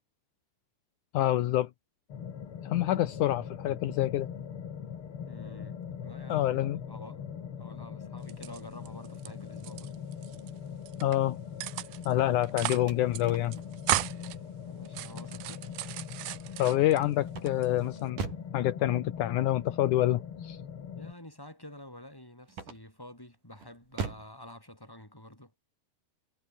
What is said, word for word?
اه بالظبط. اهم حاجه السرعه في الحاجات اللي زي كده. امم لا يا عم، اه لان اه اقولها لاصحابي كده واجربها برضه في نهايه الاسبوع برضه. اه آه، لا لا هتعجبهم جامد اوي يعني. ماشي، انا واثق فيك. طب ايه عندك آه، مثلا حاجات تانية ممكن تعملها وانت فاضي ولا؟ يعني ساعات كده لو بلاقي نفسي فاضي بحب آه، العب شطرنج برضه.